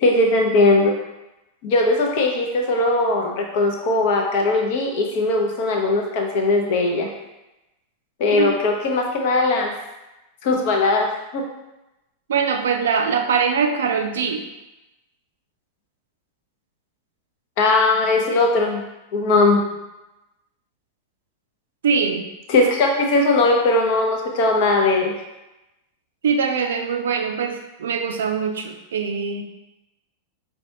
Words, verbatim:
Sí, sí, te entiendo. Yo de esos que dijiste solo reconozco a Karol G y sí me gustan algunas canciones de ella, pero creo que más que nada las sus baladas. Bueno, pues la, la pareja de Karol G. Ah, es el otro. No. Sí, Sí, he escuchado que es su novio, pero no, no he escuchado nada de él. sí, también es muy bueno, pues me gusta mucho. Eh,